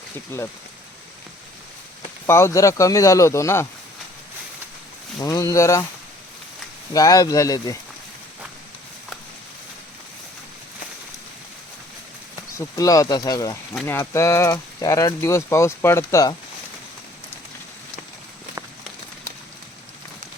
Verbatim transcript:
चिखलात पाऊस जरा कमी झालो होतो ना, म्हणून जरा गायब झाले ते. सुकला होता सगळा. आणि आता चार आठ दिवस पाऊस पडता